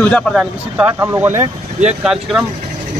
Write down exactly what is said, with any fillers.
सुविधा प्रदान की। इसी तहत हम लोगों ने ये कार्यक्रम